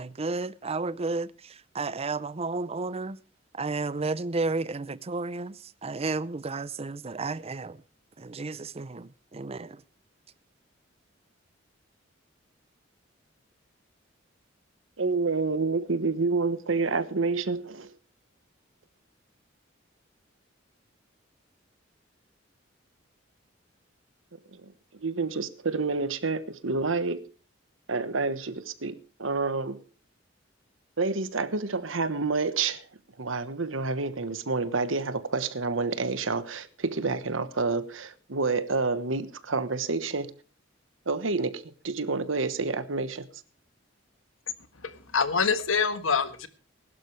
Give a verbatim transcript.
good, our good. I am a homeowner. I am legendary and victorious. I am who God says that I am. In Jesus' name, amen. Amen. Nikki, did you want to say your affirmation? You can just put them in the chat if you like. I invited you to speak. Um, ladies, I really don't have much. Well, I really don't have anything this morning, but I did have a question I wanted to ask y'all, piggybacking off of what uh, Meet's conversation. Oh, hey, Nikki, did you want to go ahead and say your affirmations? I want to say them, but I'm just